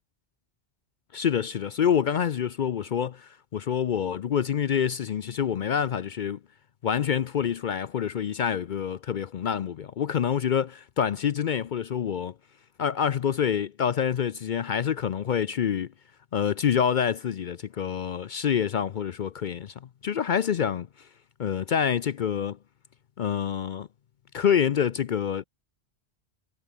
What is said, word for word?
是的，是的，所以我刚开始就说，我说，我说我如果经历这些事情，其实我没办法，就是完全脱离出来，或者说一下有一个特别宏大的目标。我可能我觉得短期之内，或者说我二二十多岁到三十岁之间，还是可能会去呃聚焦在自己的这个事业上，或者说科研上，就是还是想呃在这个呃科研的这个